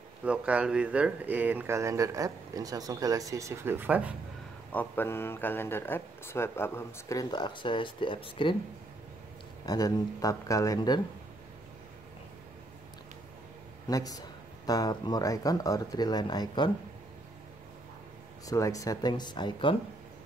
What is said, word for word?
Local weather in calendar app in Samsung Galaxy Z Flip five. Open calendar app, swipe up home screen to access the app screen, and then tap calendar. Next, tap more icon or three line icon. Select settings icon,